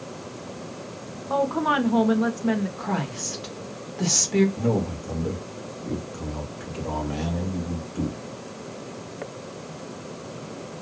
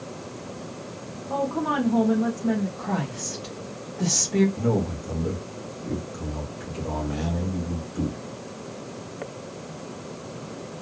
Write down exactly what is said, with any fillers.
Oh, come on home and let's mend the Christ. The Spirit. No, my thunder. You've come out to draw man, and you will do.